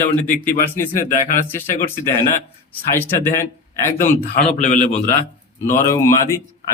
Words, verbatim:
যেমনটি দেখতে পাচ্ছেন স্ক্রিনে দেখানোর চেষ্টা করছি, দেখেন না সাইজটা দেখেন একদম ধানপ লেভেলের বন্ধুরা, নরম মাদি।